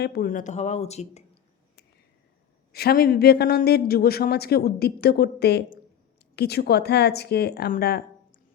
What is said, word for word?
পরিণত হওয়া উচিত। স্বামী বিবেকানন্দের যুব সমাজকে উদ্দীপ্ত করতে কিছু কথা আজকে আমরা